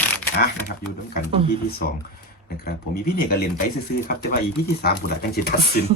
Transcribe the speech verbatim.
อ่ะนะครับอยู่ด้วยกันอีพีที่สองนะครับผมอีพีนี้ก็เล่นไกด์ซื่อๆครับแต่ว่าอีพีที่สามผมอาจจะจัดสิน